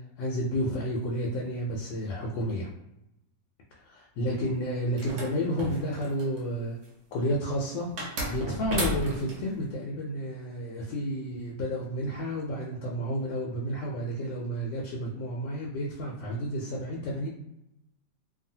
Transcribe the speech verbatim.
انزل بيهم في اي كليه تانية بس حكوميه. لكن لكن زمايلهم دخلوا كليات خاصه بيدفعوا في الترم تقريبا في بدأوا بمنحة وبعدين طمعوهم الأول بمنحة وبعد كده لو ما جابش مجموع معين بيدفع في حدود السبعين تمانين